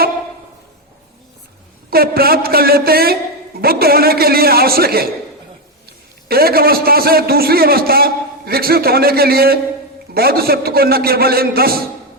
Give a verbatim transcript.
को प्राप्त कर लेते हैं बुद्ध होने के लिए आवश्यक है। एक अवस्था से दूसरी अवस्था विकसित होने के लिए बौद्ध सत्व को न केवल इन दस